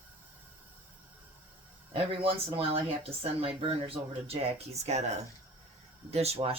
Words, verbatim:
Every once in a while I have to send my burners over to Jack. He's got a dishwasher